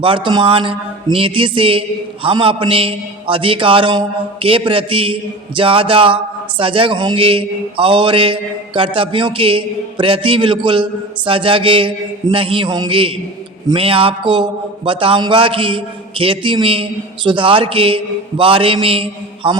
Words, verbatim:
वर्तमान नीति से हम अपने अधिकारों के प्रति ज़्यादा सजग होंगे और कर्तव्यों के प्रति बिल्कुल सजग नहीं होंगे। मैं आपको बताऊंगा कि खेती में सुधार के बारे में हम